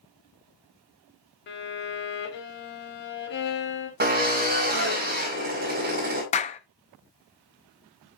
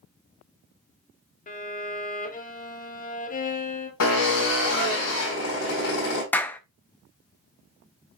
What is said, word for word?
(no speech)